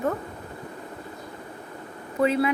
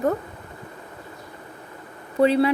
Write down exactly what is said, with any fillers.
পরিমাণ